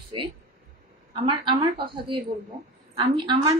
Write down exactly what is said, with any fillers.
আমার আমার কথা দিয়ে বলবো, আমি আমার